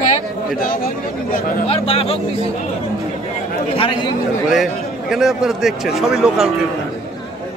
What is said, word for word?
এখানে আপনারা দেখছেন সবই লোকাল।